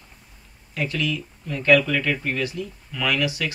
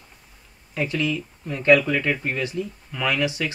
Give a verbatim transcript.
actually calculated previously, minus six